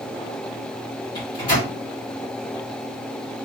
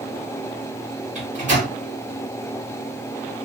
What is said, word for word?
(no speech)